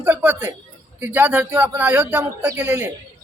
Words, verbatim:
संकल्पच आहे की ज्या धर्तीवर आपण अयोध्या मुक्त केलेले